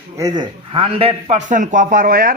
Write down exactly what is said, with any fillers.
এই যে hundred percent copper wire,